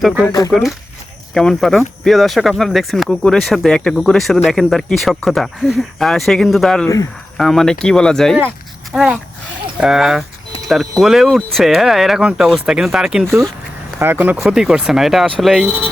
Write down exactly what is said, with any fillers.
তো কুকুর কেমন পারো? প্রিয় দর্শক, আপনারা দেখছেন কুকুরের সাথে একটা কুকুরের সাথে দেখেন তার কি সখ্যতা। সে কিন্তু তার মানে কি বলা যায় তার কোলে উঠছে, হ্যাঁ এরকম একটা অবস্থা, কিন্তু তার কিন্তু কোনো ক্ষতি করছে না। এটা আসলেই